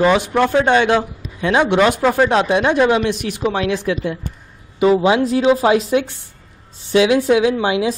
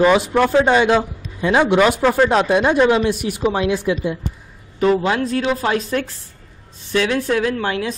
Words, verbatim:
Gross profit आएगा, है ना, ग्रॉस प्रॉफिट आता है ना जब हम इस चीज़ को माइनस करते हैं। तो one zero five six seven seven minus